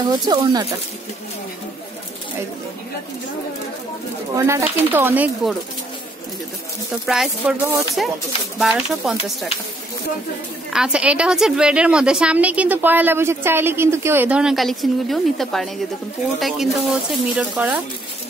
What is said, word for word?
হচ্ছে ওড়নাটা, ওড়নাটা কিন্তু অনেক বড়। তো প্রাইস পড়বে হচ্ছে বারোশো পঞ্চাশ টাকা। আচ্ছা, এটা হচ্ছে ড্রেডের মধ্যে। সামনে কিন্তু পয়লা বৈশাখ, চাইলে কিন্তু কেউ এই ধরনের কালেকশন গুলিও নিতে পারে। যে দেখুন পুরোটা কিন্তু হচ্ছে মিরর করা,